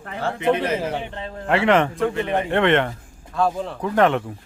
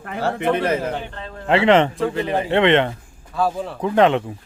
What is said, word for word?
ऐक ना, ए भैया, हा बोला, कुठं आला तू?